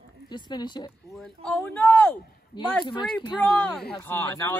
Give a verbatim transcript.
Just finish it. Oh no! My three prongs! Oh, now